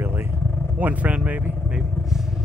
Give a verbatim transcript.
Really. One friend maybe, maybe.